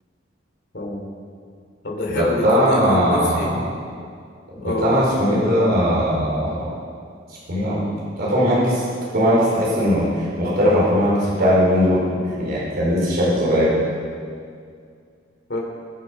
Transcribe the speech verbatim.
Então, de Já reabilitação está nesse. já tá اسمه ايه ده اسمه ايه يا عم؟ بتاع توم هانكس توم هانكس تحس انه مختلف عن توم هانكس بتاع اليومين دول يعني كان لسه شاب صغير.